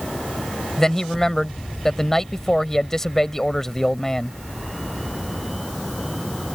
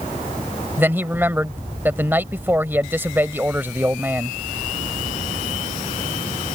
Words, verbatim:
Then he remembered that the night before he had disobeyed the orders of the old man.